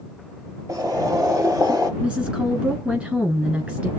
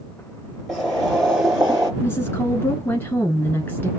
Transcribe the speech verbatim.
Missus Colebrook went home the next day.